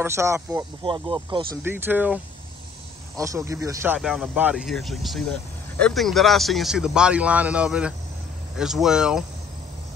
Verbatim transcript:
Side for before I go up close in detail. Also give you a shot down the body here so you can see that everything that I see, you can see the body lining of it as well.